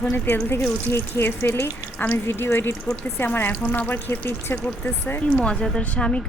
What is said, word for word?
ওখানে তেল থেকে উঠিয়ে খেয়ে ফেলি। আমি ভিডিও এডিট করতেছি, আমার এখনও আবার খেতে ইচ্ছে করতেছে। কি মজাদার স্বামী